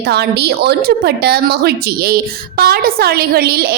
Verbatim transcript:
தாண்டி ஒன்றுபட்ட மகிழ்ச்சியை பாடசாலைகளில்